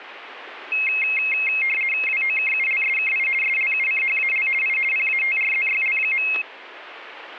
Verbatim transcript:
(no speech)